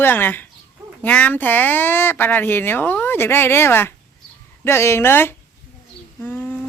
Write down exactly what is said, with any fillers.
เบื้องนะงามแท้ปลาหินเนี่ยโอ้อยากได้ได้ป่ะเลือกเองเลย